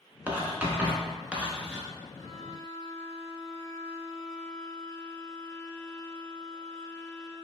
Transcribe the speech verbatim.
(no speech)